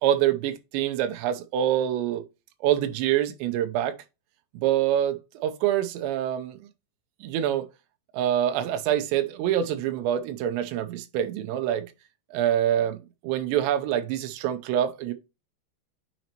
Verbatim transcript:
other big teams that has all all the years in their back. But of course, um, you know, uh, as, as I said, we also dream about international respect. You know, like uh, when you have like this strong club, you,